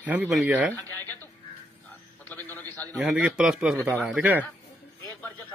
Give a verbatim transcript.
यहाँ भी बन गया है। मतलब इन दोनों की शादी यहाँ देखिए प्लस प्लस बता रहा है, दिख रहा है।